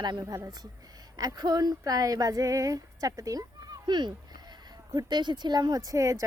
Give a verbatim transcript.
আর আমি ভালো আছি। এখন প্রায় বাজে চারটা দিন হুম ঘুরতে এসেছিলাম হচ্ছে